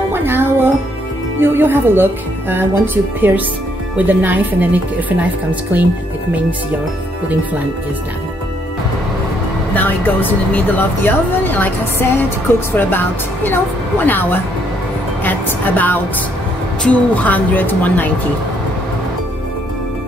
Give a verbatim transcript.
Now uh, you, you have a look. Uh, once you pierce with a knife, and then it, if a knife comes clean, it means your pudding flan is done. Now it goes in the middle of the oven, and like I said, it cooks for about, you know, one hour at about two hundred to one ninety.